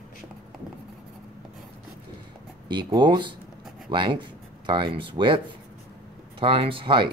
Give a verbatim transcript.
equals length times width times height.